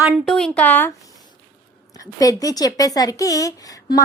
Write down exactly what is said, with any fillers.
అంటూ ఇంకా పెద్ద చెప్పేసరికి